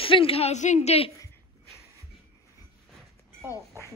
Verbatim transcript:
think I think they. Oh.